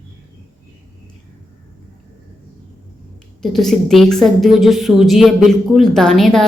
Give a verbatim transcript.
ਤੇ ਤੁਸੀਂ ਦੇਖ ਸਕਦੇ ਹੋ ਜੋ ਸੂਜੀ ਹੈ ਬਿਲਕੁਲ ਦਾਣੇਦਾਰ